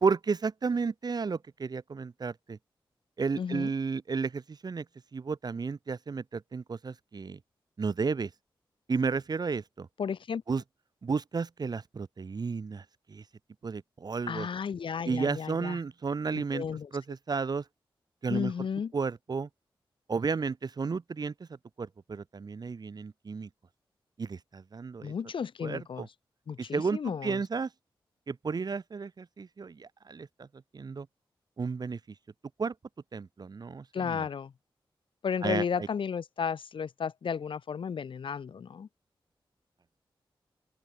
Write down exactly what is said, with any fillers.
Porque exactamente a lo que quería comentarte, el Ujú. el el ejercicio en excesivo también te hace meterte en cosas que no debes, y me refiero a esto, Por ejemplo. bus buscas que las proteínas, que ese tipo de polvos, Ah, ya, y ya, ya ya, ya. son son alimentos Entiendo, sí. procesados que a lo mejor tu Ujú. cuerpo obviamente son nutrientes a tu cuerpo, pero también ahí vienen químicos, y le estás dando eso a tu Muchos cuerpo. químicos, Y según tú muchísimos. piensas que por ir a hacer ejercicio ya le estás haciendo un beneficio. Tu cuerpo, tu templo, no, señor. Claro, pero en Ah, realidad hay también lo estás lo estás de alguna forma envenenando, ¿no?